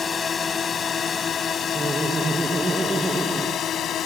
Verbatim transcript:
(no speech)